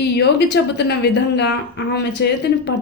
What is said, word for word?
ఈ యోగి చెబుతున్న విధంగా ఆమె చేతిని